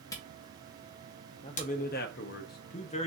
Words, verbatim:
Have them in it afterwards. Two very